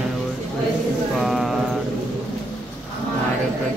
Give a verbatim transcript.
हमारे